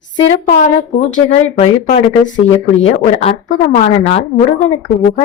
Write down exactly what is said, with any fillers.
சிறப்பான பூஜைகள் வழிபாடுகள் செய்யக்கூடிய ஒரு அற்புதமான நாள். முருகனுக்கு உகந்த